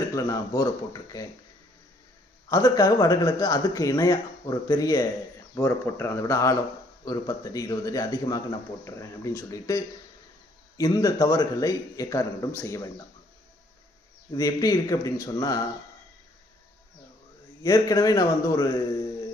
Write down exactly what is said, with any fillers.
இடத்துல நான் போரை போட்டிருக்கேன். அதற்காக வடகிழக்கு அதுக்கு இணையாக ஒரு பெரிய போரை போட்டுறேன், அதை விட ஆழம் ஒரு பத்தடி இருபது அடி அதிகமாக நான் போட்டுறேன் அப்படின்னு சொல்லிட்டு இந்த தவறுகளை எக்காரணம் செய்ய வேண்டாம். இது எப்படி இருக்குது அப்படின்னு சொன்னால், ஏற்கனவே நான் வந்து ஒரு